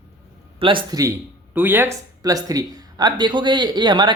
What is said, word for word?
Plus three, to x plus three. आप देखोगे ये हमारा